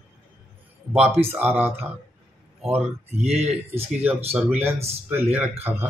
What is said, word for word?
वापस आ रहा था और ये इसकी जब सर्विलेंस पे ले रखा था